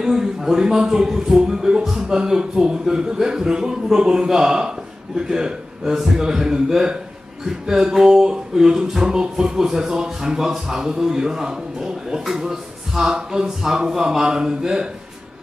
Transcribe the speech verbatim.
머리만 좋고 좋은 데고 판단력 좋은 데인데 왜 그런 걸 물어보는가 이렇게 생각을 했는데 그때도 요즘처럼 뭐 곳곳에서 탄광 사고도 일어나고 뭐 어떤 사건 사고가 많았는데